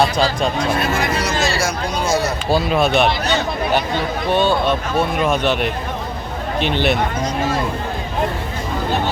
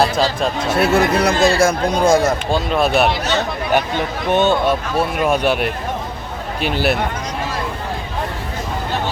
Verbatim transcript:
আচ্ছা আচ্ছা আচ্ছা সেই গরু কিনলাম কত দাম? পনেরো হাজার। পনেরো হাজার এক লক্ষ পনেরো হাজারে কিনলেন।